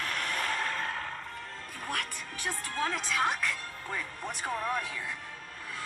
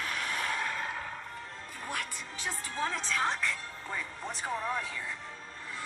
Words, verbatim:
What? Just one attack? Wait, what's going on here?